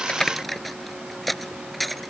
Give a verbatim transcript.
(no speech)